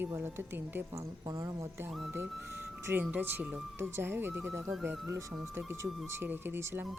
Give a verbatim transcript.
কি বলতো তিনটে পনেরোর মধ্যে আমাদের ট্রেনটা ছিল। তো যাই হোক, এদিকে দেখো ব্যাগগুলো সমস্ত কিছু গুছিয়ে রেখে দিয়েছিলাম